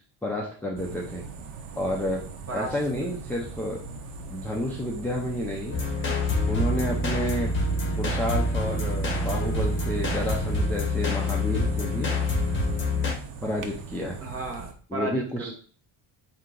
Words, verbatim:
परास्त कर देते थे। और ऐसा ही परास्त नहीं, सिर्फ धनुष विद्या में ही नहीं, उन्होंने अपने पुरुषार्थ और बाहुबल से जरासंध जैसे महावीर को भी पराजित किया है। हाँ, वो भी पराजित कुछ कर